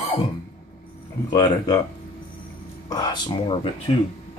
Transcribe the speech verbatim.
I'm glad I got uh, some more of it too.